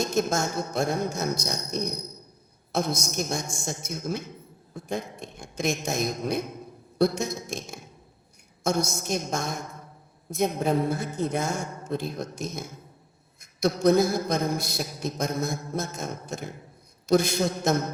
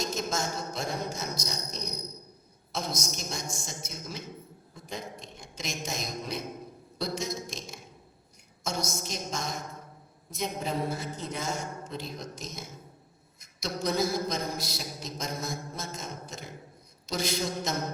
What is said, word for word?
के बाद वो परम धाम जाती हैं और उसके बाद सतयुग में उतरती हैं, त्रेता युग में उतरती हैं। और उसके बाद जब ब्रह्मा की रात पूरी होती है तो पुनः परम शक्ति परमात्मा का अवतरण पुरुषोत्तम